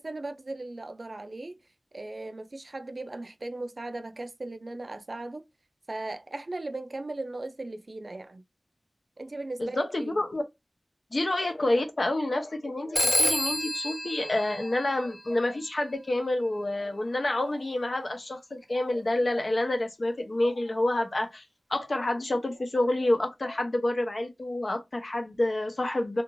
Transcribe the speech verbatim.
أنا ببذل اللي أقدر عليه. آه، مفيش حد بيبقى محتاج مساعدة بكسل إن أنا أساعده. فإحنا اللي بنكمل الناقص اللي فينا يعني. انتي بالنسبة لك بالظبط، دي ايه؟ رؤية دي رؤية كويسة قوي لنفسك، ان انت تبتدي ان انت تشوفي آه، ان انا ان ما فيش حد كامل، و... وان انا عمري ما هبقى الشخص الكامل ده اللي, اللي انا رسماه في دماغي، اللي هو هبقى اكتر حد شاطر في شغلي، واكتر حد بر بعيلته، واكتر حد صاحب